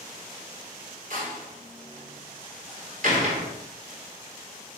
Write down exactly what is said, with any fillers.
(no speech)